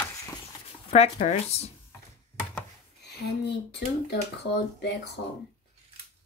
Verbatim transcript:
crackers. Henny took the coat back home.